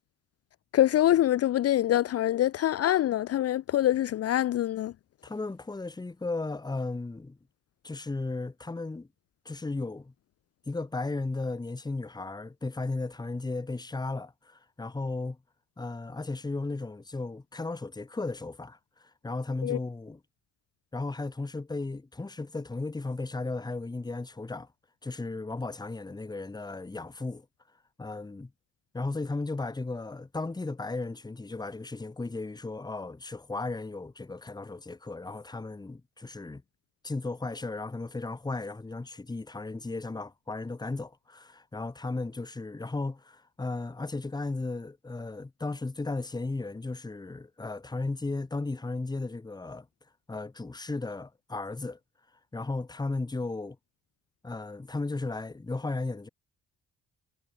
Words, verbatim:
可是为什么这部电影叫《唐人街探案》呢？他们破的是什么案子呢？他们破的是一个，嗯，就是他们就是有一个白人的年轻女孩儿被发现在唐人街被杀了，然后呃，而且是用那种就开膛手杰克的手法，然后他们嗯就，然后还有同时被同时在同一个地方被杀掉的还有个印第安酋长，就是王宝强演的那个人的养父，嗯。然后，所以他们就把这个当地的白人群体就把这个事情归结于说，哦，是华人有这个开膛手杰克，然后他们就是净做坏事儿，然后他们非常坏，然后就想取缔唐人街，想把华人都赶走，然后他们就是，然后呃，而且这个案子，呃，当时最大的嫌疑人就是呃唐人街当地唐人街的这个呃主事的儿子，然后他们就，呃，他们就是来刘昊然演的。